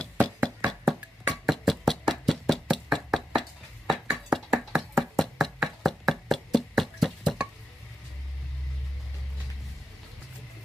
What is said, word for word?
(no speech)